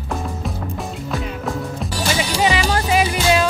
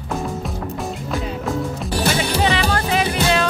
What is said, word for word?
Pues aquí cerramos el video.